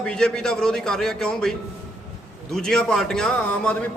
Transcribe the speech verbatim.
BJP ਦਾ ਵਿਰੋਧ ਹੀ ਕਰ ਰਿਹਾ। ਕਿਉਂ ਬਈ? ਦੂਜੀਆਂ ਪਾਰਟੀਆਂ ਆਮ ਆਦਮੀ